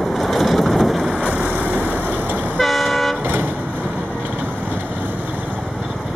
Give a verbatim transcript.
(no speech)